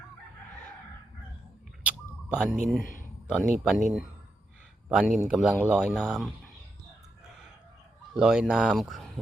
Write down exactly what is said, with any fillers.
ปลานิลตอนนี้ปลานิลปลานิลกำลังลอยน้ำลอยน้ำ